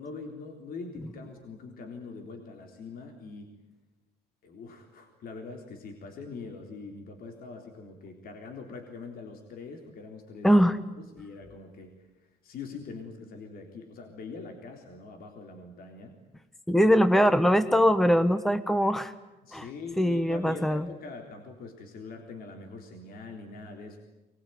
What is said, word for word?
No, no, no identificamos como que un camino de vuelta a la cima y uf, la verdad es que sí, pasé miedo, sí, mi papá estaba así como que cargando prácticamente a los tres, porque éramos tres Oh, hermanos, y era como que sí o sí tenemos que salir de aquí. O sea, veía la casa, ¿no? Abajo de la montaña. sí, es de lo peor, lo ves todo, pero no sabes cómo. Sí, Sí, me ha y, y en la pasado. época tampoco es que el celular tenga la mejor señal ni nada de eso.